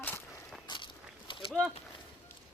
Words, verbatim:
Ebo.